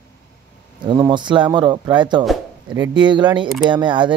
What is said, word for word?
मसला आमर प्रायतः रेडी हो गलानी। एबे आमे आदे